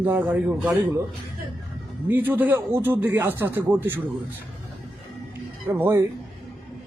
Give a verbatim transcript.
দ্বারা গাড়িগুলো গাড়িগুলো নিচু থেকে উঁচুর দিকে আস্তে আস্তে গড়তে শুরু করেছে। এটা ভয়